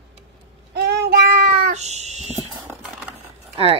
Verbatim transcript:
Shh. All right.